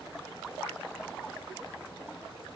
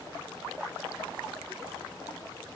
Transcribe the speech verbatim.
(no speech)